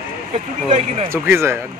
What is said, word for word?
चुकीच आहे की नाही? चुकीच आहे.